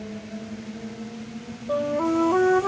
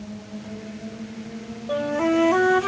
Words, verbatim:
(no speech)